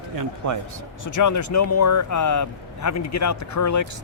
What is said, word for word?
in place. So John, there's no more uh, having to get out the Kerlix,